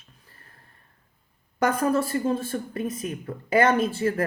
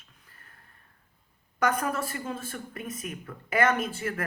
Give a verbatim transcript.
Passando ao segundo subprincípio, é a medida